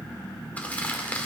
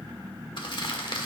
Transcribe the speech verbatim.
(no speech)